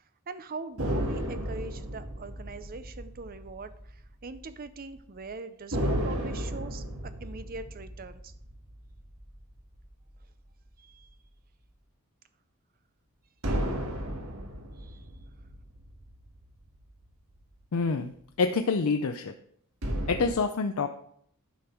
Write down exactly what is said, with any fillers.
And how do we encourage the organization to reward integrity where it does not always shows uh, immediate returns? Hmm. Ethical leadership. It is often talked